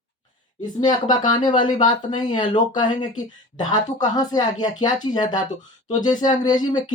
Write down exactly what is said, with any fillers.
इसमें अकबकाने वाली बात नहीं है। लोग कहेंगे कि धातु कहाँ से आ गया, क्या चीज है धातु? तो जैसे अंग्रेजी में